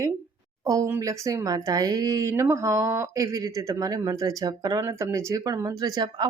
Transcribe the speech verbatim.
ઓમ લક્ષ્મી માતાએ નમઃ. એવી રીતે તમારે મંત્ર જાપ કરવાનો. તમને જે પણ મંત્ર જાપ